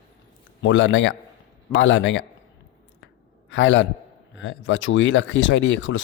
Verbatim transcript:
một lần anh ạ, ba lần anh ạ, hai lần. Đấy. Và chú ý là khi xoay đi không được